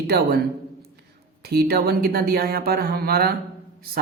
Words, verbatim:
theta one theta one कितना दिया है यहाँ पर हमारा